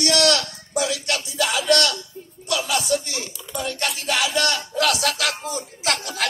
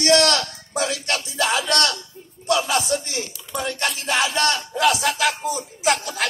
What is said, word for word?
bahagia, mereka tidak ada pernah sedih, mereka tidak ada rasa takut, takut